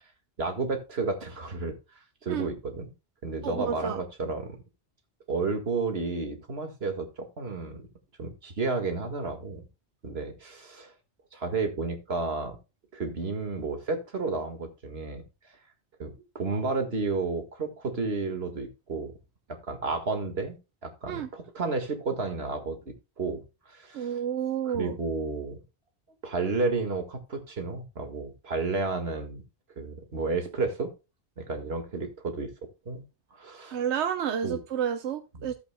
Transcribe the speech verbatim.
야구 배트 같은 거를 들고 응. 있거든. 근데 어, 너가 말한 맞아. 것처럼 얼굴이 토마스여서 조금 좀 기괴하긴 하더라고. 근데 자세히 보니까 그 밈 뭐 세트로 나온 것 중에 그 봄바르디오 크로코딜로도 있고 약간 악어인데 약간 응. 폭탄을 싣고 다니는 악어도 있고 오. 그리고 발레리노 카푸치노라고 발레하는 그 뭐 에스프레소? 약간 이런 캐릭터도 있었고 발레하는 또 에스프레소? 에,